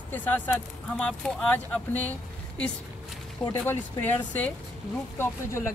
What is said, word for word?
के साथ साथ हम आपको आज अपने इस पोर्टेबल स्प्रेयर से रूफ टॉप पे जो